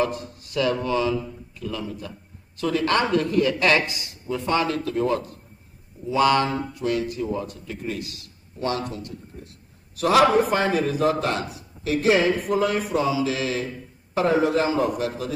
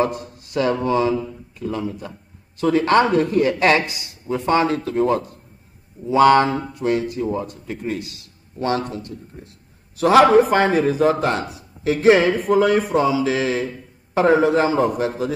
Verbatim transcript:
seven kilometers. So the angle here, x, we found it to be what? one hundred twenty what? Degrees. one hundred twenty degrees. So how do we find the resultant? Again, following from the parallelogram of vector.